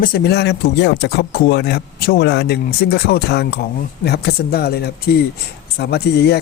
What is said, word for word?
เมื่อเซมิล่านะครับถูกแยกออกจากครอบครัวนะครับช่วงเวลาหนึ่งซึ่งก็เข้าทางของนะครับคัสซันดราเลยนะครับที่สามารถที่จะแยก